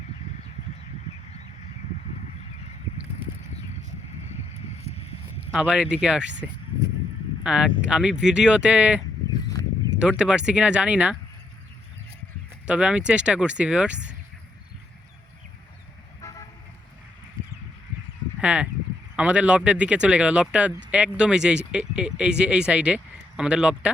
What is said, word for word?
আবার এদিকে আসছে। আমি ভিডিওতে ধরতে পারছি কিনা জানি না, তবে আমি চেষ্টা করছি ভিউয়ার্স। হ্যাঁ, আমাদের লফটের দিকে চলে গেল। লফটটা একদম এই যে এই যে এই সাইডে আমাদের লফটটা।